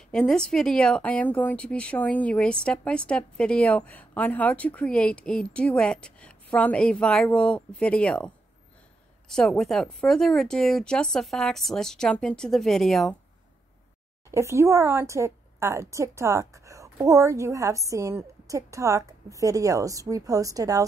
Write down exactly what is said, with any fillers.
In this video, I am going to be showing you a step-by-step video on how to create a duet from a viral video. So without further ado, just the facts, let's jump into the video. If you are on tic, uh, TikTok or you have seen TikTok videos reposted